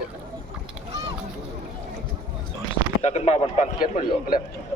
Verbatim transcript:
Tak kenal pan pan kian boleh, kelak.